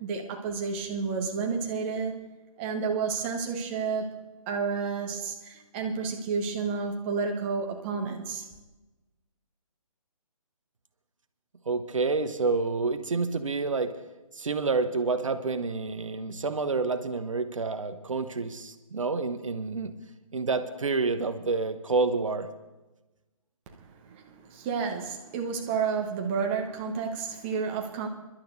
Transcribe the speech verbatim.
The opposition was limited, and there was censorship, arrests, and persecution of political opponents. Okay, so it seems to be like similar to what happened in some other Latin America countries, no, in in in that period of the Cold War. Yes, it was part of the broader context fear of conflict